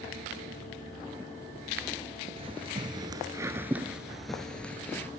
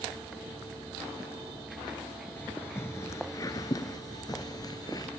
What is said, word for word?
(no speech)